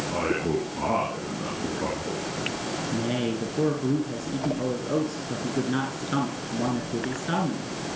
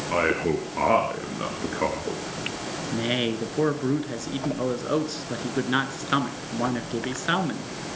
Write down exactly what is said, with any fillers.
I hope I am not the cause. Nay, the poor brute has eaten all his oats that he could not stomach one of Gibbie's salmon.